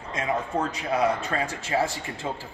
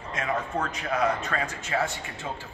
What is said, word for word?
And our Ford uh, Transit chassis can tow up to